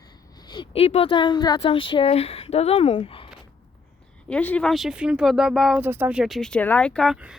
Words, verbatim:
I potem wracam się do domu. Jeśli wam się film podobał, zostawcie oczywiście lajka,